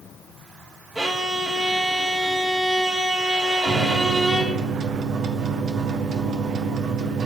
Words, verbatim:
(no speech)